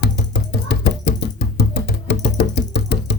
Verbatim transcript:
(no speech)